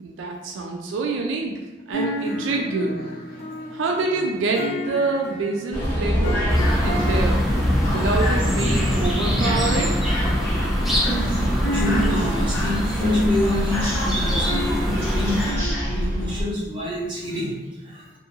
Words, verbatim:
That sounds so unique. I am intrigued. How did you get the basil flavor in there without it being overpowering? Fresh basil has a natural dishes while it's heating.